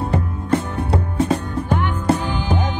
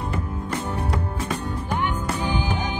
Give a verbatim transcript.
(no speech)